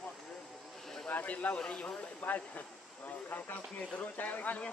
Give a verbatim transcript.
ba trên lâu ở đây không ba khao khao kia cái rô trái